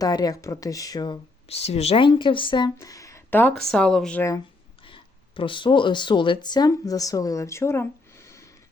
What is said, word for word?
коментарях про те, що свіженьке все. Так, сало вже просолиться, засолила вчора.